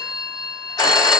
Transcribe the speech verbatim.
(no speech)